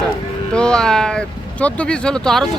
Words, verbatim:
তো চোদ্দ পিস হলো তো, আরো তো